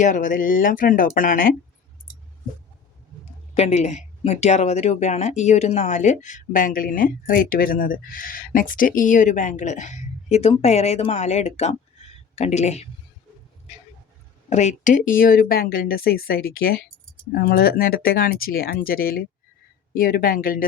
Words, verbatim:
അറുപത് എല്ലാം front open ആണ്. കണ്ടില്ലേ, നൂറ്റി അറുപത് രൂപയാണ് ഈ ഒരു നാല് ബാങ്കിളിന് റേറ്റ് വരുന്നത്. നെക്സ്റ്റ് ഈ ഒരു ബാങ്കിള്, ഇതും പെയർ ചെയ്ത് മാല എടുക്കാം. കണ്ടില്ലേ, റേറ്റ് ഈ ഒരു ബാങ്കിളിൻ്റെ സൈസ് ആയിരിക്കേ നമ്മൾ നേരത്തെ കാണിച്ചില്ലേ അഞ്ചരയിൽ, ഈ ഒരു ബാങ്കിളിൻ്റെ